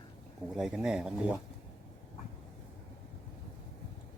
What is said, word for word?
โอ้อะไรกันแน่วันเดียว